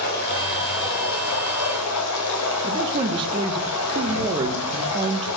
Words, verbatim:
But this one displays two arrows confined